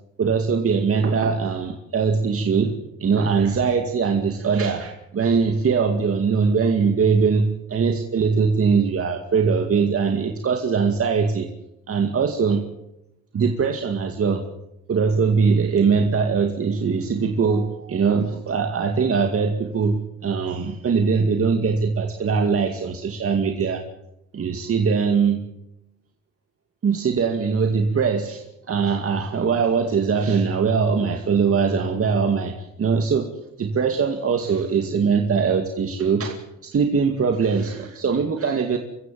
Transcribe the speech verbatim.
Could also be a mental um, health issue, you know, anxiety and disorder. When you fear of the unknown, when you don't even any little things you are afraid of it, and it causes anxiety and also depression as well. Could also be a, a mental health issue. You see people, you know, I, I think I've heard people um, when they don't, they don't get a particular likes on social media, you see them you see them, you know, depressed. Uh, uh, why? What is happening now? Where are all my followers and where are all my, you know? So depression also is a mental health issue. Sleeping problems. Some people can't even